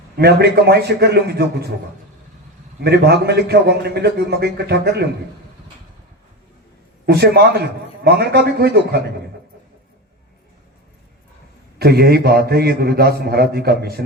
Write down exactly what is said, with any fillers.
मैं अपनी कमाई से कर लूंगी जो कुछ होगा, मेरे भाग में लिखा होगा, हमने मिला कि मैं कहीं इकट्ठा कर लूंगी, उसे मांग लो, मांगने का भी कोई धोखा नहीं है। तो यही बात है, ये गुरुदास महाराज जी का मिशन